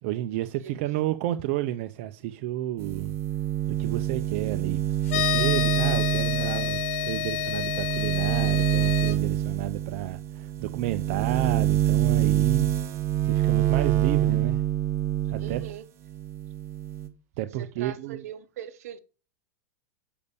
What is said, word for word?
Hoje em dia você fica no controle, né? Você assiste o, o que você quer ali. Você, ah, eu quero uma coisa direcionada para culinária, eu quero uma coisa direcionada para documentário. Então aí você fica muito mais livre, né? Até, uhum. até porque... Você traça ali um perfil